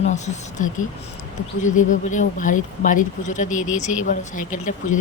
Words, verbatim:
অসুস্থ থাকি, তো পুজো দেবে বলে ও বাড়ির বাড়ির পুজোটা দিয়ে দিয়েছে। এবার সাইকেলটা পুজো